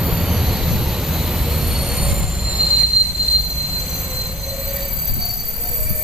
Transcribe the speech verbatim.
(no speech)